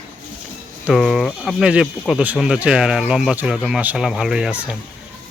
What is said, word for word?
তো আপনি যে কত সুন্দর চেহারা, লম্বা চুল, তো মাশাআল্লাহ ভালোই আছেন।